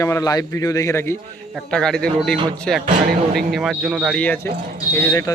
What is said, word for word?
আমরা live video দেখে রাখি। একটা গাড়িতে লোডিং হচ্ছে, একটা গাড়ি লোডিং নেওয়ার জন্য দাঁড়িয়ে আছে। এই যে